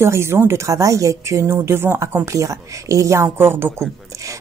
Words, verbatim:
d'horizons de travail que nous devons accomplir. Et il y a encore beaucoup.